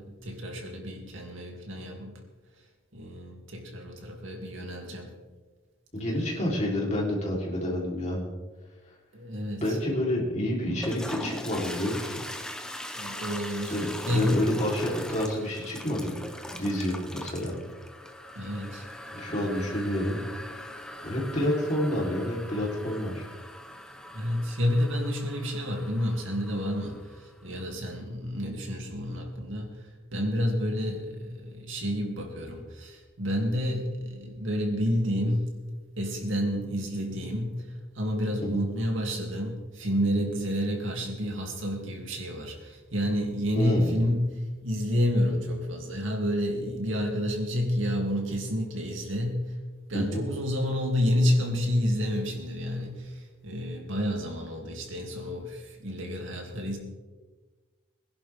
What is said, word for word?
Tekrar şöyle bir kendime bir plan yapıp e, tekrar o tarafa bir yöneleceğim. Yeni çıkan şeyleri ben de takip edemedim ya. Evet. Belki böyle iyi bir içerik de çıkmadı. Böyle, böyle, böyle başlıklı tarzı bir şey çıkmadı. Dizi mesela. Evet. Şu an düşünüyorum. Böyle platformlar ya, platformlar. Evet. Ya bir de bende şöyle bir şey var. Bilmiyorum sende de var mı? Ya da sen ne düşünürsün bunun hakkında? Ben biraz böyle şey gibi bakıyorum. Bende böyle bildiğim, eskiden izlediğim ama biraz unutmaya başladığım filmlere, dizilere karşı bir hastalık gibi bir şey var. Yani yeni hmm. film izleyemiyorum çok fazla. Ha böyle bir arkadaşım diyecek ki ya bunu kesinlikle izle. Ben çok uzun zaman oldu yeni çıkan bir şeyi izlememişimdir yani. Ee, bayağı zaman oldu işte en son o illegal hayatları izledim.